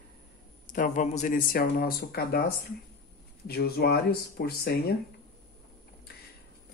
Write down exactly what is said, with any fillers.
Então, vamos iniciar o nosso cadastro de usuários por senha.